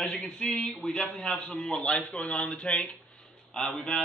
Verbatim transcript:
As you can see, we definitely have some more life going on in the tank. Uh, we've had